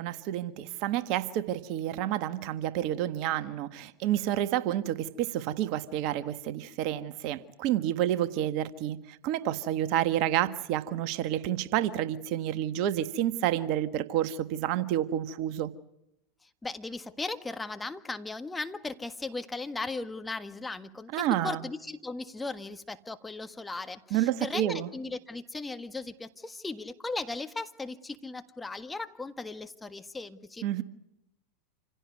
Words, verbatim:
Una studentessa mi ha chiesto perché il Ramadan cambia periodo ogni anno e mi sono resa conto che spesso fatico a spiegare queste differenze. Quindi volevo chiederti come posso aiutare i ragazzi a conoscere le principali tradizioni religiose senza rendere il percorso pesante o confuso? Beh, devi sapere che il Ramadan cambia ogni anno perché segue il calendario lunare islamico, è più corto di Ah, circa undici giorni rispetto a quello solare. non lo Per rendere sapevo. quindi le tradizioni religiose più accessibili, collega le feste ai cicli naturali e racconta delle storie semplici. Mhm.